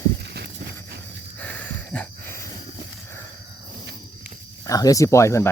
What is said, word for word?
เอาเดี๋ยวสิปล่อยเพิ่นไป